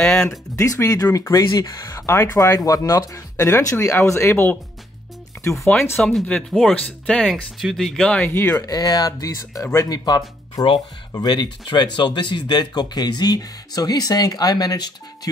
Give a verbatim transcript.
And this really drew me crazy. I tried whatnot, and eventually I was able to find something that works thanks to the guy here at this Redmi Pad Pro Ready to Thread. So this is Deadco K Z. So he's saying I managed to